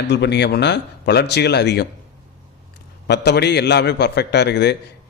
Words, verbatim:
Handle பண்ணிங்க அப்படின்னா வளர்ச்சிகள் அதிகம். மற்றபடி எல்லாமே பர்ஃபெக்டாக இருக்குது.